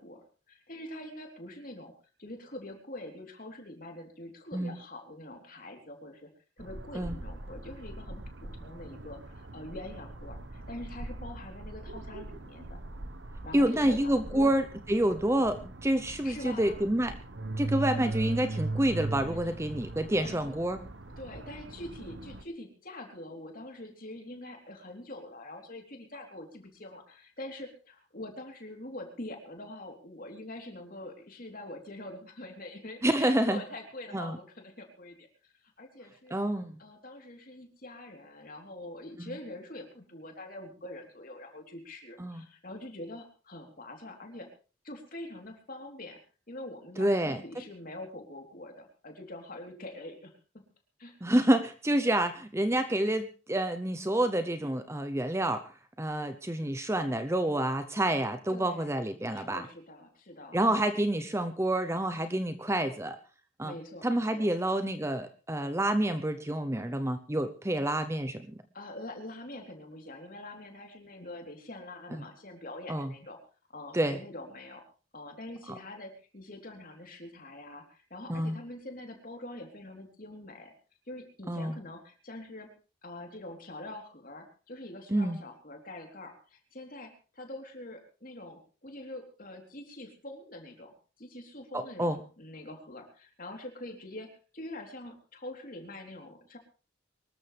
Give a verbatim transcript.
锅，但是它应该不是那种就是特别贵，就超市里卖的就是特别嗯。好的那种牌子，或者是特别贵的那种嗯。锅，就是一个很普通的一个，呃，鸳鸯锅儿，但是它是包含在那个套餐里面的。然后哟，那一个锅儿得有多少这是不是就得是吧？得卖这个外卖就应该挺贵的了吧，如果他给你一个电涮锅儿。对，但是具体具具体价格，我当时其实应该，呃，很久了，然后所以具体价格我记不清了。但是我当时如果点了的话，我应该是能够是在我接受的范围内，因为如果太贵的话，我嗯。可能也不会点。而且是，哦。呃，当时是一家人，然后其实嗯。人数也不多，大概五个人左右，然后去吃，哦。然后就觉得很划算，而且就非常地方便，因为我们家自对，它己是没有火锅锅儿的，呃，就正好又给了一个。就是啊，人家给了，呃，你所有的这种，呃，原料儿，呃，就是你涮的肉啊、菜呀，都包括在对，里边了是的是吧？的是的。然后还给你涮锅儿，然后还给你筷子，嗯，没错他们还得没错。捞那个，呃，拉面不是挺有名儿的吗？有配拉面什么的。啊，拉拉面肯定不行，因为拉面它是那个得现拉的嗯，嘛，现表演的那哦，种，呃，所以那对。种没有。呃，但是其好。他的一些正常的食材呀，然后而且他嗯。们现在的包装也非常地精美，就是以前可哦。能像是，呃，这种调料盒儿，就是一个塑料嗯。小盒儿盖个盖儿，现在它都是那种估计是，呃，机器封的那种，机器塑封的那种哦哦。那个盒儿，然后是可以直接就有点儿像超市里卖那种像